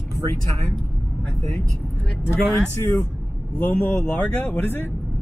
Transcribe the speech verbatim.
great time, I think. With We're going to Lomo Larga. What is it?